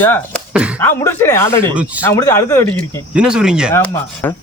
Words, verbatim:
நான் முடிச்சிட்டேன் ஆல்ரெடி. நான் முடிச்சு அடுத்த வெடிக்கு இருக்கேன். என்ன சொல்றீங்க? ஆமா.